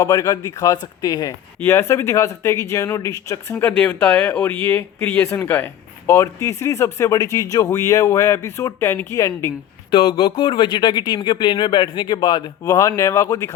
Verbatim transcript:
बाबर का दिखा सकते हैं। ये ऐसा भी दिखा सकते हैं कि जेनो डिस्ट्रक्शन का देवता है और ये क्रिएशन का है। और तीसरी सबसे बड़ी चीज़ जो हुई है वो है एपिसोड टेन की एंडिंग। तो गोकू और वेजिटा की टीम के प्लेन में बैठने के बाद वहाँ नेवा को दिखा